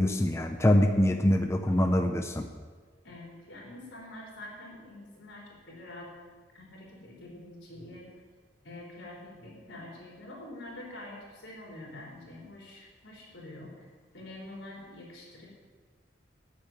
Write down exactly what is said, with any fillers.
Yani temlik niyetinde bile kullanabilirsin. Evet, yani insanlar zaten insanlar çok böyle rahat e, hareket edebileceği e, kıyafetleri tercih ediyor. Bunlar da gayet güzel oluyor bence. Hoş, hoş duruyor. Önemli olan yakıştırıp